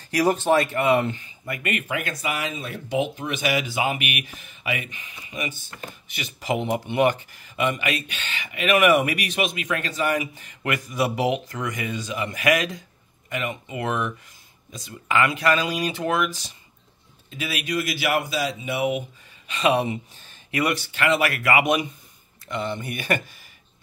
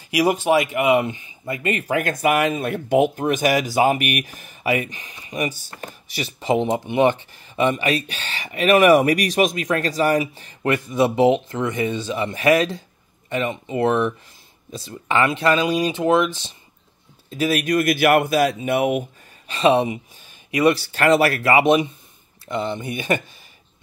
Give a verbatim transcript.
He looks like, um, like maybe Frankenstein, like a bolt through his head, a zombie. I, let's, let's just pull him up and look. Um, I, I don't know. Maybe he's supposed to be Frankenstein with the bolt through his um, head. I don't, or that's what I'm kind of leaning towards. Did they do a good job with that? No. Um, he looks kind of like a goblin. Um, he,